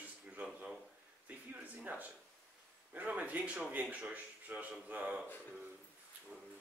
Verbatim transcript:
wszystkim rządzą. W tej chwili już jest inaczej. My już mamy większą większość, przepraszam za